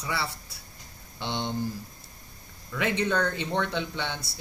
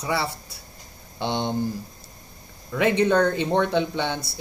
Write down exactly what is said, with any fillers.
craft um, regular immortal plants